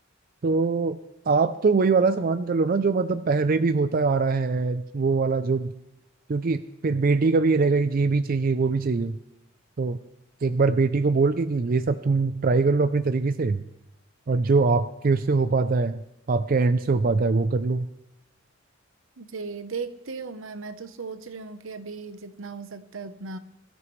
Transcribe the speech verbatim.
तो आप तो वही वाला सामान कर लो ना, जो मतलब पहले भी होता आ रहा है वो वाला जो, क्योंकि फिर बेटी का भी ये रहेगा कि ये भी चाहिए वो भी चाहिए। तो एक बार बेटी को बोल के कि ये सब तुम ट्राई कर लो अपने तरीके से, और जो आपके उससे हो पाता है, आपके एंड से हो पाता है वो कर लो। जी देखती हूँ मैं मैं तो सोच रही हूँ कि अभी जितना हो सकता है उतना